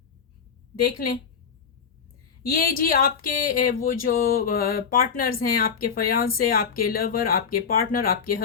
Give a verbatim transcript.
देख लें। ये जी आपके वो जो पार्टनर्स हैं, आपके फियांसे, आपके लवर, आपके पार्टनर, आपके